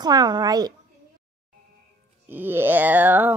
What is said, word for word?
clown, right? Yeah.